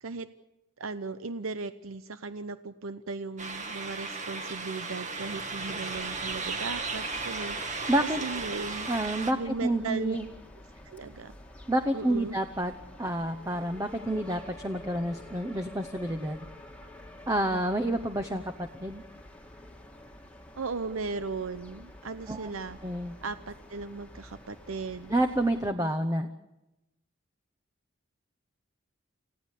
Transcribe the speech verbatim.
Kahit ano, indirectly sa kanya napupunta yung mga responsibilidad kahit hindi naman talaga dapat, gano'n. Kasi Bakit yun, ah, yung bakit mental hindi health kasi talaga. bakit hindi Mm. dapat, ah, parang bakit hindi dapat siya magkaroon ng respo responsibilidad? Ah, may iba pa ba siyang kapatid? Oo, meron. Ano sila, Okey. apat silang magkakapatid. Lahat ba may trabaho na?